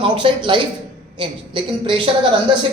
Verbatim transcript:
outside life AIIMS, लेकिन pressure अगर अंदर से